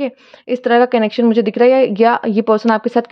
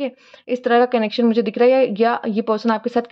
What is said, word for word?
इस तरह का कनेक्शन मुझे दिख रहा है, या ये पर्सन आपके साथ